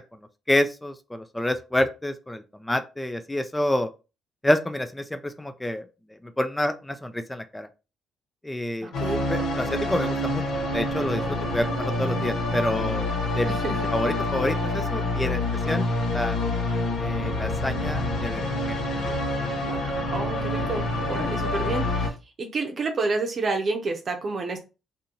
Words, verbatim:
con los quesos, con los olores fuertes, con el tomate y así, eso esas combinaciones siempre es como que me ponen una una sonrisa en la cara. Eh, pe lo asiático me gusta mucho, de hecho, lo disfruto, podría comerlo todos los días, pero de mi favorito, favorito es eso, y en especial la, eh, lasaña de berenjena. Oh, qué rico, órale, superbién. ¿Y qué qué le podrías decir a alguien que está como en es